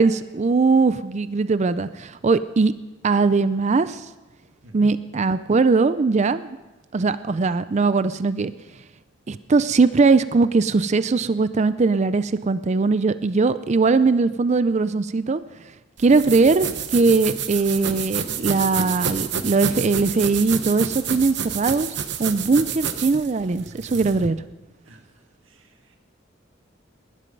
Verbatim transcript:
Uf, qué grito de plata. Oh, y además, me acuerdo ya, o sea, o sea, no me acuerdo, sino que esto siempre hay como que sucesos supuestamente en el área cincuenta y uno y yo, y yo igual en el fondo de mi corazoncito, quiero creer que eh, la, lo F, el F B I y todo eso tienen encerrados un búnker lleno de aliens. Eso quiero creer.